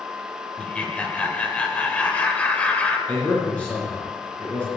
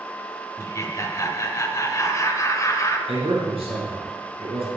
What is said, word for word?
It worked with some. It wasn't